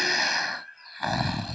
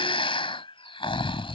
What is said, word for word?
(no speech)